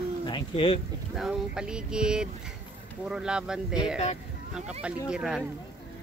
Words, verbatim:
Thank you. Ng paligid, puro lavender ang kapaligiran.